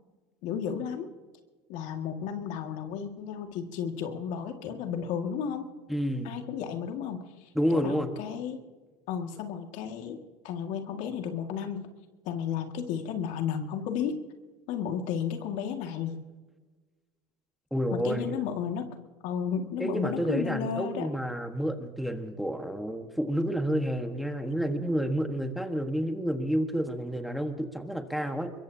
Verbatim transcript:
dữ dữ lắm. Là một năm đầu là quen nhau thì chiều chuộng đồ cái kiểu là bình thường đúng không? Ừ. Ai cũng vậy mà đúng không? Đúng rồi, đúng rồi. Cái ừ, xong rồi cái thằng này quen con bé này được một năm, thằng này làm cái gì đó nợ nần không có biết, mới mượn tiền cái con bé này. Ôi mà kiểu như nó mượn rồi nó ừ, thế nhưng mà tôi thấy đàn ông mà mượn tiền của phụ nữ là hơi hèn nha, ý là những người mượn người khác được, nhưng những người mình yêu thương là người đàn ông tự trọng rất là cao ấy.